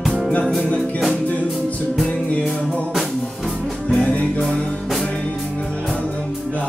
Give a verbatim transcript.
Nothing I can do to bring you home. That ain't gonna